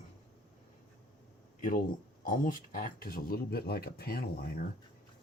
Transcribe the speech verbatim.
it'll almost act as a little bit like a panel liner